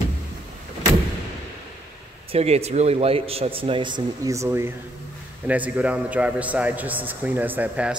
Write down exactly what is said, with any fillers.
Tailgate's really light, shuts nice and easily. And as you go down the driver's side, just as clean as that passenger.